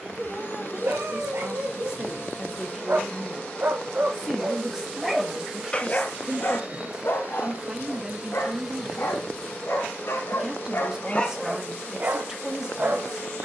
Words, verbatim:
Captain was once fine, except for his eyes.